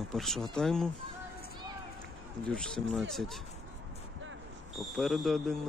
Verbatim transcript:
Першого тайму. Дюж сімнадцять. Попереду один